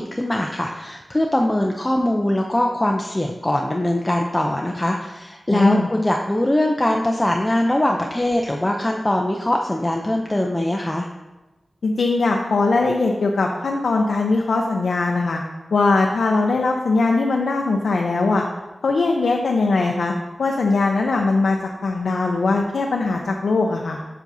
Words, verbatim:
ขึ้นมาค่ะเพื่อประเมินข้อมูลแล้วก็ความเสี่ยงก่อนดำเนินการต่อนะคะอืแล้วม คุณอยากรู้เรื่องการประสานงานระหว่างประเทศหรือว่าขั้นตอนวิเคราะห์สัญญาณเพิ่มเติมไหมอะคะ จริงๆอยากขอรายละเอียดเกี่ยวกับขั้นตอนการวิเคราะห์สัญญาณน่ะค่ะว่าถ้าเราได้รับสัญญาณที่มันน่าสงสัยแล้วอะเขาแยกแยะกันยังไงคะว่าสัญญาณนั้นน่ะมันมาจากต่างดาวหรือว่าแค่ปัญหาจากโลกอะค่ะ